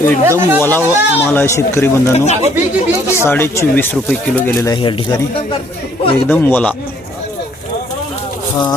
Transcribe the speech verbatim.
एकदम वला माल आहे शेतकरी बंधूंनो, साडे चोवीस रुपये किलो गेलेला आहे या ठिकाणी, एकदम वला।